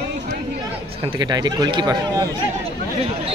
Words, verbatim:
এখান থেকে direct goalkeeper.